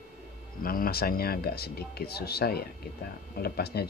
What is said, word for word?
memang masanya agak sedikit susah ya, kita melepasnya